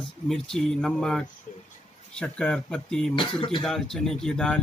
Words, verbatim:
मिर्ची, नमक, शक्कर, पत्ती, मसूर की दाल, चने की दाल,